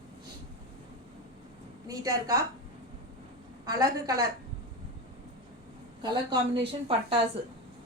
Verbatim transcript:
நீட்டாக இருக்கா? அழகு கலர் கலர் காம்பினேஷன் பட்டாசு.